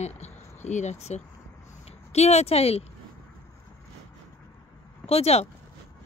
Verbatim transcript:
ই রাখছো কি হয়েছে আহিল কই যাও